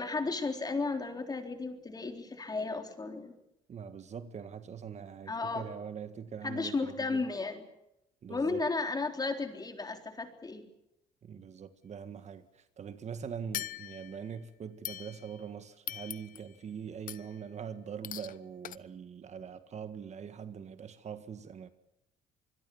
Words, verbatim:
محدش هيسألني عن درجات اعدادي وابتدائي دي في الحياة اصلا يعني. ما بالظبط يعني محدش اصلا هيفتكرها اه ولا يفتكر عامل ايه محدش في مهتم الابتدائي. يعني. المهم ان انا بالظبط. انا طلعت بايه بقى، استفدت ايه. بالظبط ده اهم حاجه. طب انت مثلا يعني بما انك كنت مدرسه بره مصر، هل كان في اي نوع من انواع الضرب او ال- العقاب لاي حد ما يبقاش حافظ؟ انا